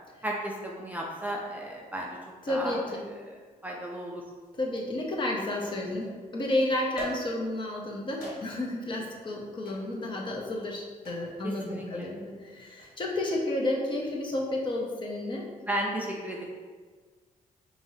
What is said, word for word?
Herkes de bunu yapsa, eee, bence çok Tabii daha, ki. eee, faydalı olur. Tabii ki. Ne kadar güzel söyledin. Bireyler kendi sorumluluğunu aldığında plastik ku kullanımı daha da azalır, eee, anladığım Kesinlikle. kadarıyla. Çok teşekkür ederim. Keyifli bir sohbet oldu seninle. Ben teşekkür ederim.